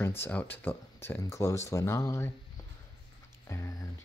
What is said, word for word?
entrance out to the to enclosed lanai, and